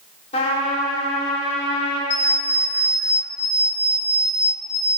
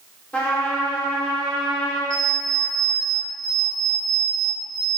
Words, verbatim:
(no speech)